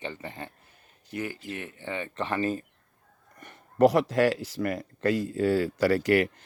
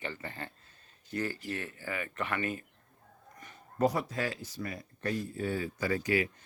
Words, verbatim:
कहते हैं। ये ये कहानी बहुत है, इसमें कई तरह के